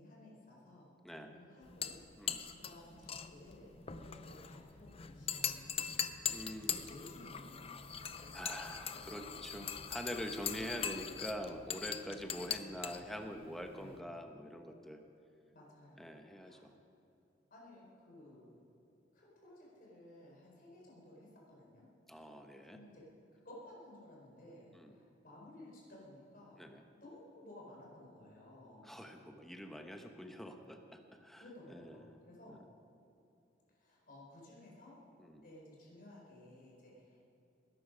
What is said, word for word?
판에 있어서 네. 음. 그런 것들을 좀 보고 계시죠. 음. 아, 그렇죠. 한 해를 정리해야 되니까 올해까지 뭐 했나, 향후에 뭐 할 건가, 뭐 이런 것들 맞아요. 예, 해야죠. 아니 그 큰 프로젝트를 한 세 개 정도를 했었거든요. 아, 네. 이제 그것만 한 줄 알았는데 음. 마무리를 짓다 보니까 네네. 너무 뭐가 많았던 거예요. 아이고, 뭐 일을 많이 하셨군요. 네. 그러더라고요. 그래서 어 그중에서 음. 그때 이제 중요하게 이제